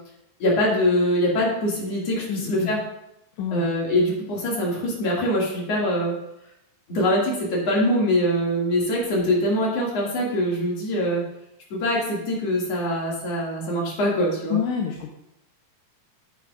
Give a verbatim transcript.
il n'y a pas de il y a pas de possibilité que je puisse le faire. Mmh. Heu et du coup, pour ça, ça me frustre. Mais après, moi, je suis hyper, heu, dramatique, c'est peut-être pas le mot, mais heu, mais c'est vrai que ça me tenait tellement à cœur de faire ça que je me dis, heu: «Je peux pas accepter que ça ça ça marche pas, quoi», tu vois? Ouais, mais je com